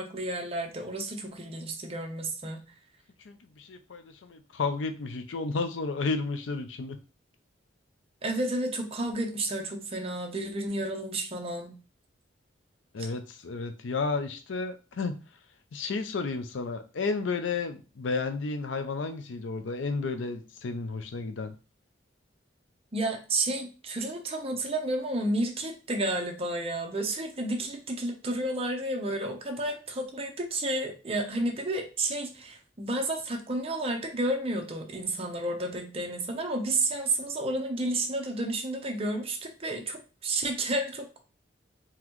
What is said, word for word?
farklı yerlerde. Orası çok ilginçti görmesi. Çünkü bir şey paylaşamayıp kavga etmiş üç. Ondan sonra ayırmışlar üçünü. Evet evet çok kavga etmişler çok fena. Birbirini yaralamış falan. Evet, evet. Ya işte şey sorayım sana. En böyle beğendiğin hayvan hangisiydi orada? En böyle senin hoşuna giden. Ya şey türünü tam hatırlamıyorum ama mirketti galiba ya. Böyle sürekli dikilip dikilip duruyorlardı ya böyle. O kadar tatlıydı ki. Ya hani bir de şey bazen saklanıyorlardı görmüyordu insanlar orada bekleyen insanlar ama biz şansımızı oranın gelişine de dönüşünde de görmüştük ve çok şeker çok